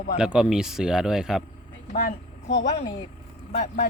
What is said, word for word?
แล้วก็มีเสือด้วยครับบ้านโคว่างนี่บ้าน